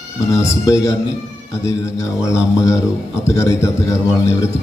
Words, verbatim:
మన సుబ్బయ్య గారిని, అదేవిధంగా వాళ్ళ అమ్మగారు, అత్తగారు అయితే అత్తగారు, వాళ్ళని ఎవరైతే